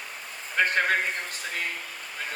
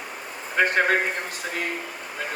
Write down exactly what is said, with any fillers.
Rest everything chemistry.